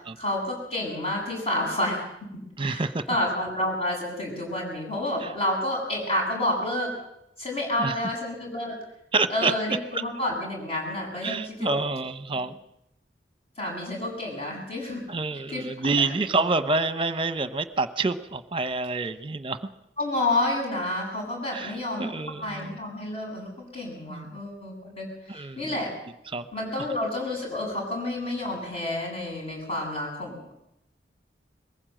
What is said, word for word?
ครับ เขาก็เก่งมากที่ฝ่า ฟัน ฝ่าฟันเรามาจนถึงทุกวันนี้ เพราะว่าแบบเราก็เอะอะก็บอกเลิก "ฉันไม่เอาแล้ว ฉันจะเลิก" เออ นี่คือเมื่อก่อนเป็นอย่างงั้นน่ะ แล้วยังคิดถเออ ึง ครับ สามีฉันก็เก่งนะ ที่ ฟ เออ ที่ ฝๆ ่าดีฟัน ที่เขาแบบไม่ ไม่ ไม่แบบไม่ตัดฉึบออกไป อะไรอย่างงี้เนาะ ก็ง้ออยู่นะ เขาก็แบบไม่ยอมเให้ไป ไม่ยอออ มให้เลิก เออ เขาก็เก่งว่ะ เออ นึก เออ นี่แหละ จริงครับ มันต้อง เราต้องรู้สึกว่า เออ เขาก็ไม่ ไม่ยอมแพ้ใน ในความรักของ